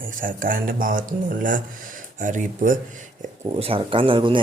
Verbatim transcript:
സർക്കാരിൻ്റെ ഭാഗത്തു നിന്നുള്ള അറിയിപ്പ് സർക്കാർ നൽകുന്ന